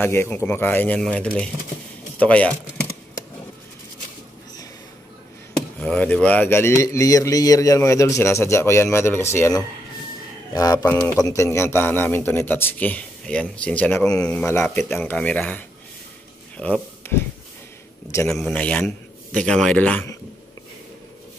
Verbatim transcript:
Lagi akong kumakain yan mga idol eh. Ito kaya. Oh, di ba? Layer-layer yan mga idol. Sinasadya ko yan mga idol kasi ano, uh, pang content kanta namin to ni Tatsuki. Ayan, sinsya na kung malapit ang camera ha. Hop. Diyan na muna yan. Teka mga idol ha.